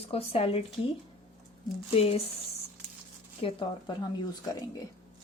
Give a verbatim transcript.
इसको सैलेड की बेस के तौर पर हम यूज करेंगे।